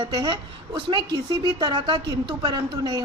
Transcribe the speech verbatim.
कहते हैं, उसमें किसी भी तरह का किंतु परंतु नहीं